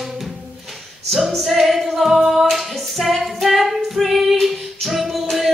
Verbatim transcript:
Some say the Lord has set them free. Trouble